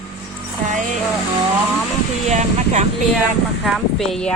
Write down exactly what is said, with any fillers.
ใช้หอมเทียมมะขามเปียกมะขามเปียก